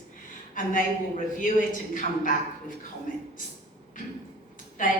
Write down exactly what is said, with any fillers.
and they will review it and come back with comments. They